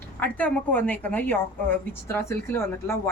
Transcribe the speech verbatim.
അടുത്ത നമുക്ക് വന്നേക്കുന്ന യോ വിചിത്ര സിൽക്കിൽ വന്നിട്ടുള്ള